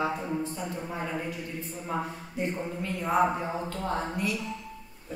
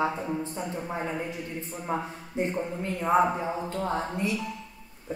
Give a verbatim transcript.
nonostante ormai la legge di riforma del condominio abbia otto anni.